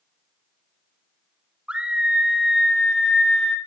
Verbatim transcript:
(no speech)